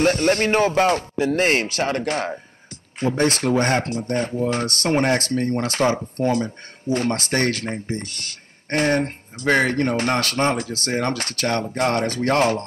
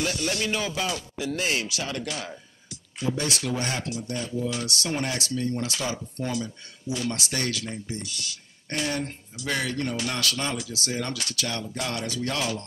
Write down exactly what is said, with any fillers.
Let, let me know about the name, Child of God. Well, basically what happened with that was someone asked me when I started performing, what would my stage name be? And very, you know, nonchalantly just said, I'm just a child of God, as we all are.